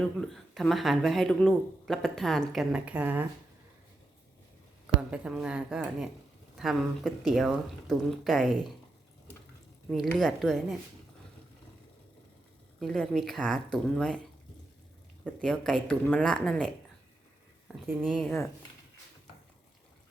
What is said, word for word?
ทำอาหารไว้ให้ลูกๆรับประทานกันนะคะก่อนไปทำงานก็เนี่ยทำก๋วยเตี๋ยวตุ๋นไก่มีเลือดด้วยเนี่ยมีเลือดมีขาตุ๋นไว้ก๋วยเตี๋ยวไก่ตุ๋นมะระนั่นแหละทีนี้ก็